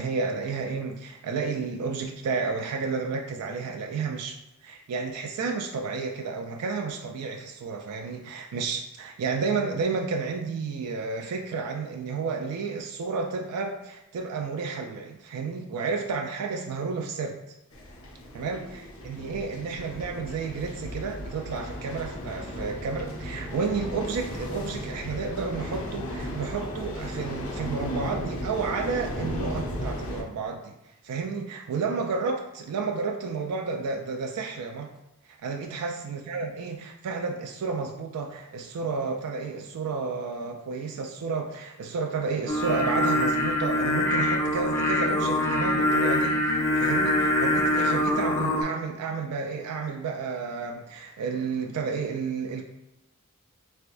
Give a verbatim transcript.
هي ألاقيها إيه، ألاقي الobject بتاعي أو الحاجة اللي أنا مركّز عليها ألاقيها مش يعني تحسّها مش طبيعية كده أو مكانها مش طبيعي في الصورة فاهمني؟ مش يعني دايمًا دايمًا كان عندي آه، فكرة عن إن هو ليه الصورة تبقى تبقى مُريحة للعين فاهمني؟ وعرفت عن حاجة اسمها rule of third تمام؟ إن إيه، إن إحنا بنعمل زي grids كده بتطلع في الكاميرا في في الكاميرا وإن الobject الobject إحنا نقدر نحطّه نحطّه في ال في المربعات دي أو على النقط بتاعة المربعات دي فاهمني؟ ولمّا جرّبت لمّا جرّبت الموضوع ده ده ده ده سحر يا ماركو. أنا بقيت حاسس إن فعلًا إيه، فعلًا الصورة مضبوطة، الصورة بتاع ده إيه، الصورة كويسة، الصورة الصورة بتاع ده إيه، الصورة أبعادها مضبوطة، أنا ممكن أحط ك كذا object كمان بالطريقة دي فاهمني؟ فبقيت إيه، فبقيت أعمل أعمل أعمل بقى إيه، أعمل بقى ال بتاع ده إيه، ال ال